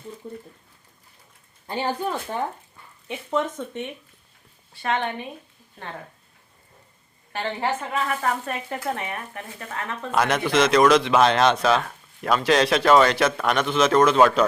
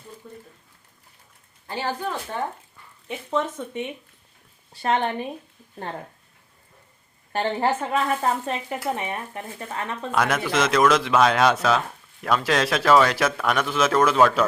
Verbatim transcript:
कुरकुरीत. आणि अजून होता एक पर्स होती, शाल आणि नारळ. कारण ह्या सगळा हात आमचा एकट्याचा नाही, कारण ह्याच्यात आणा पण आणाचं सुद्धा तेवढंच भाय हा असा आमच्या यशाच्या ह्याच्यात आणाचं सुद्धा तेवढंच वाटतं.